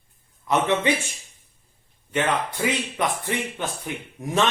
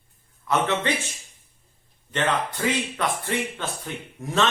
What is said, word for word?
out of which there are three plus three plus three, nine.